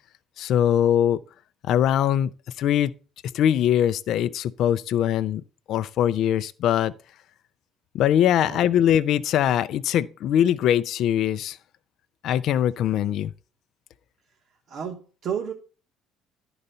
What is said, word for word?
So around three three years that it's supposed to end, or four years. But but yeah, I believe it's a it's a really great series. I can recommend you. I'll totally